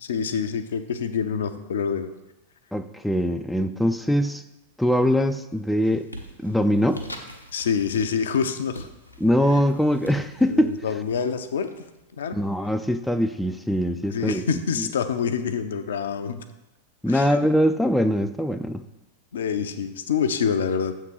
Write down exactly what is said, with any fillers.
Sí, sí, sí, creo que sí tiene un ojo color de piel. Ok, entonces tú hablas de dominó. Sí, sí, sí, justo. No, ¿cómo que? El dominó de la suerte, claro. No, sí está difícil, sí Sí, está sí, difícil. está muy underground. Nah, pero está bueno, está bueno. Eh, sí, estuvo chido, la verdad.